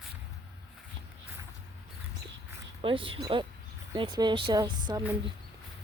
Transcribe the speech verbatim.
Which what next video shows summon